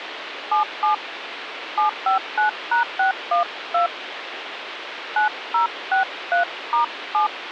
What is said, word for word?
(no speech)